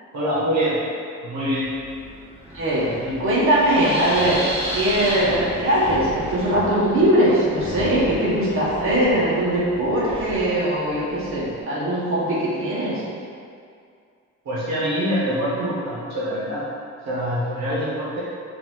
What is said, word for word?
Hola Julia, muy bien. Eh, cuéntame, a ver, ¿qué, qué haces en tus ratos libres? No sé, ¿qué te gusta hacer? ¿Algún deporte o yo qué sé, algún hobby que tienes? Pues que a mí el deporte me gusta mucho, de verdad. O sea, al final el deporte